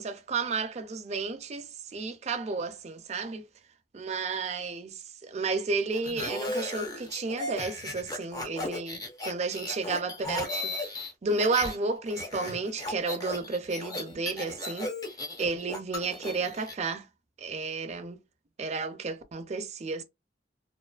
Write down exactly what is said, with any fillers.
só ficou a marca dos dentes e acabou, assim, sabe? Mas, mas ele era um cachorro que tinha dessas, assim. Ele, quando a gente chegava perto do meu avô, principalmente, que era o dono preferido dele, assim, ele vinha querer atacar. Era, era o que acontecia.